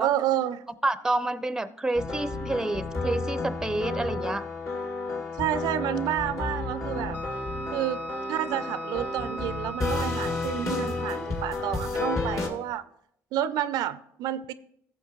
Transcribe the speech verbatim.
เออเออของป่าตองมันเป็นแบบ crazy place crazy space อะไรเงี้ยใช่ใช่มันบ้ามากแล้วคือแบบคือถ้าจะขับรถตอนเย็นแล้วมันต้องไปหาเส้นที่มันผ่านป่าตองเข้าไปเพราะว่ารถมันแบบมันติด